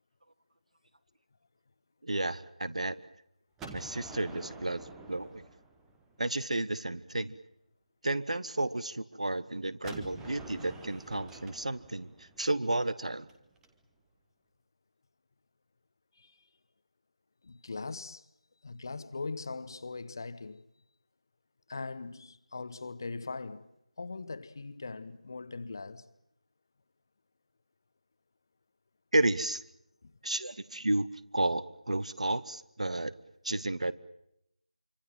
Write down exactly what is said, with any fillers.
Yeah, I bet. My sister just loves blowing. And she says the same thing. The intense focus required and the incredible beauty that can come from something so volatile. Glass, uh, glass blowing sounds so exciting and also terrifying. All that heat and molten glass. It is. She had a few call, close calls, but she's incredible.